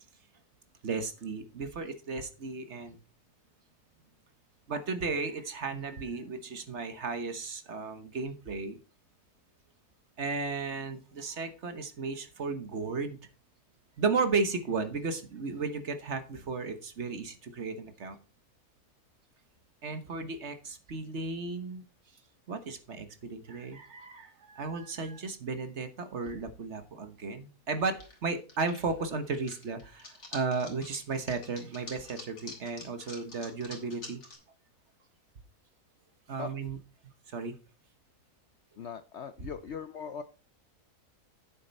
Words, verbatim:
Leslie. Before it's Leslie, and but today it's Hanabi, which is my highest um, gameplay. And the second is Mage for Gord. The more basic one, because w- when you get hacked before, it's very easy to create an account. And for the X P lane, what is my X P lane today? I would suggest Benedetta or Lapu-Lapu again. Eh, but my I'm focused on Terisla, uh, which is my setter, my best setter, and also the durability. Uh, I mean, sorry. not uh, you're, you're more on